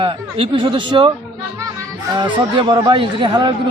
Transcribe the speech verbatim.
UP সদস্য সর্দিয়া বড় ভাই ইঞ্জিনিয়ার হালাল